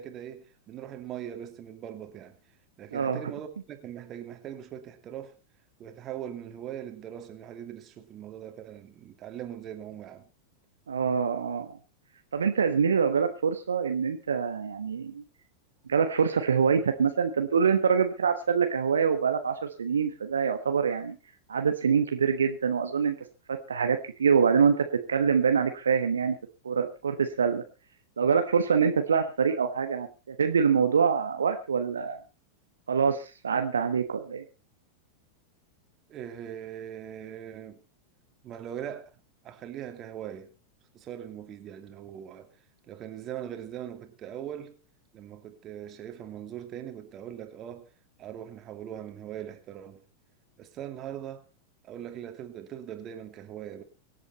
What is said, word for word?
كده ايه بنروح الميه بس بنبلبط يعني. لكن اتاري اه. الموضوع ده كان محتاج محتاج له شويه احتراف، ويتحول من الهوايه للدراسه، ان الواحد يدرس يشوف الموضوع ده فعلا يتعلمه زي ما هو يعني. اه. اه. طب انت يا زميلي لو جالك فرصة ان انت يعني جالك فرصة في هوايتك مثلا، انت بتقول لي انت راجل بتلعب سلة كهواية وبقالك عشر سنين، فده يعتبر يعني عدد سنين كبير جدا، واظن انت استفدت حاجات كتير، وبعدين وانت بتتكلم باين عليك فاهم يعني في الكورة في كرة السلة. لو جالك فرصة ان انت تلعب في فريق او حاجة، هتدي الموضوع وقت ولا خلاص عدى عليك ولا ايه؟ إيه، ما لو لا اخليها كهوايه، اختصار المفيد يعني. لو لو كان الزمن غير الزمن وكنت اول لما كنت شايفها من منظور تاني كنت اقول لك اه اروح نحولوها من هوايه لاحتراف. بس انا النهارده اقول لك لا، تفضل تفضل دايما كهوايه.